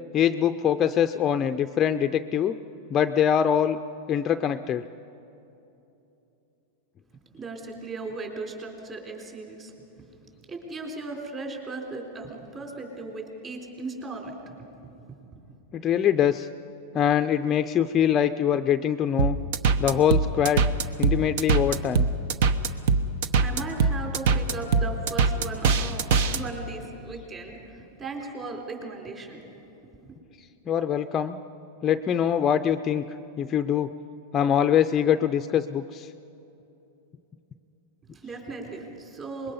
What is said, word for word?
Each book focuses on a different detective, but they are all interconnected. That's a clear way to structure a series. It gives you a fresh perspe- um, perspective with each installment. It really does, and it makes you feel like you are getting to know the whole squad intimately over time. I might have to pick up the first one, uh, one this weekend. Thanks for recommendation. You are welcome. Let me know what you think if you do. I'm always eager to discuss books. Definitely. So